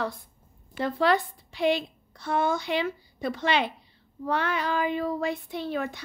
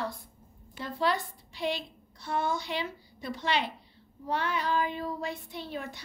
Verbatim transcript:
house. The first pig called him to play. "Why are you wasting your time?"